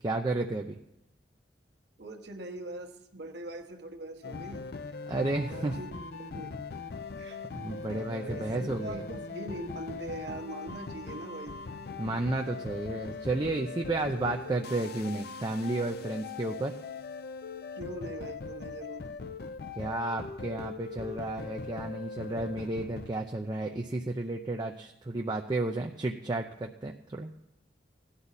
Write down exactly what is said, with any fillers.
क्या कर रहे थे अभी? कुछ नहीं, बस बड़े भाई से थोड़ी बहस हो गई। अरे अच्छी नहीं लगी। बड़े भाई से ऐसे बहस हो तो गई? आपको सही नहीं मानते हैं यार, मानना चाहिए ना भाई। मानना तो चाहिए। चलिए इसी पे आज बात करते हैं, क्यों नहीं, फैमिली और फ्रेंड्स के ऊपर। क्यों नहीं भाई, क्यों नहीं, जरूर। क्या आपके यहाँ पे चल रहा है, क्या नहीं चल रहा है, मेरे इधर क्या चल रहा है, इसी से रिलेटेड आज थोड़ी बातें हो जाएं, चिट चैट करते हैं थोड़ा।